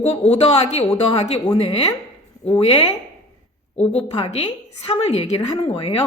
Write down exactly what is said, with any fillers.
오 더하기 오 더하기 오는 오에 오 곱하기 삼을 얘기를 하는 거예요.